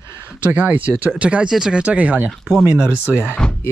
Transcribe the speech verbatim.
Czekajcie, czekajcie, czekaj, czekaj, Hania. Płomień narysuję.